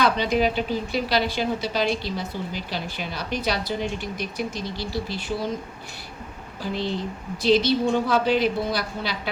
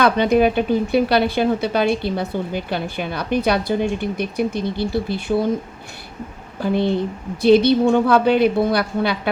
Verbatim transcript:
আপনাদের একটা twin flame connection হতে পারে কিংবা সোলমেট কানেকশন। আপনি যার জন্য রিডিং দেখছেন তিনি কিন্তু ভীষণ মানে জেদি মনোভাবের এবং এখন একটা